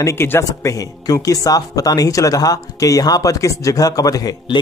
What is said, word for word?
के जा सकते हैं, क्योंकि साफ पता नहीं चल रहा कि यहाँ पर किस जगह कब्र है।